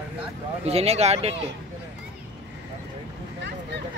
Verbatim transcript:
విజయనే గార్డెట్